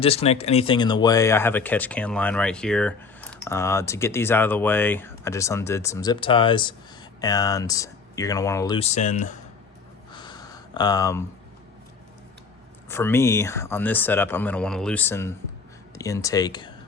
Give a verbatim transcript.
disconnect anything in the way. I have a catch can line right here. Uh, to get these out of the way, I just undid some zip ties, and you're going to want to loosen, um, for me on this setup, I'm going to want to loosen the intake